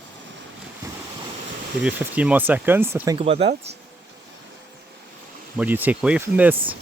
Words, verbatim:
Give you fifteen more seconds to think about that. What do you take away from this?